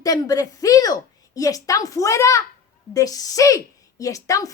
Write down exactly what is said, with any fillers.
tembrecido y están fuera de sí y están